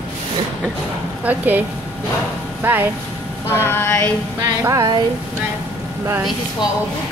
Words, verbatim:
Okay. Bye. Bye. Bye. Bye. Bye. Bye. This is for